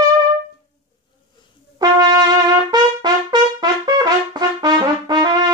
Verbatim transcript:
(no speech)